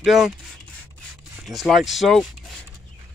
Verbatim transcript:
them, just like soap.